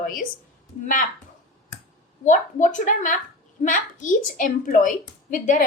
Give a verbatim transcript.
is map. What, what should I map? Map each employee with their